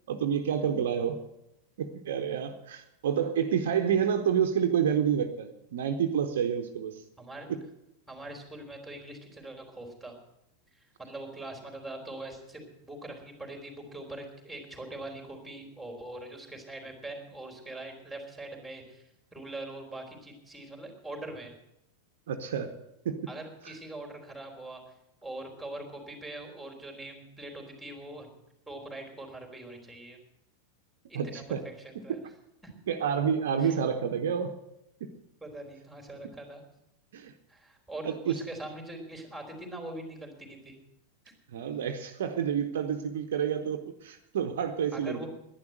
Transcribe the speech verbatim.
और तुम ये क्या करके लाए हो? अरे यार, मतलब पचासी भी है ना तो भी उसके लिए कोई वैल्यू नहीं रखता है, नाइंटी प्लस चाहिए उसको बस। हमारे हमारे स्कूल में तो इंग्लिश टीचर का खौफ था। मतलब वो क्लास में था तो ऐसे बुक रखनी पड़ी थी, बुक के ऊपर एक, एक छोटे वाली कॉपी और उसके साइड में पेन और उसके राइट लेफ्ट साइड में रूलर और बाकी चीज चीज मतलब ऑर्डर में। अच्छा। अगर किसी का ऑर्डर खराब हुआ और कवर कॉपी पे और जो नेम प्लेट होती थी वो टॉप राइट कॉर्नर पे ही होनी चाहिए, इतना अच्छा, परफेक्शन था। आर्मी आर्मी सा रखा था क्या वो? पता नहीं कहाँ से रखा था। और और इस उसके सामने जो इंग्लिश आती थी ना वो भी निकलती नहीं थी। हाँ जाहिर सी बात है, जब इतना डिसिप्लिन करेगा तो तो बात तो ऐसी अगर वो होगी।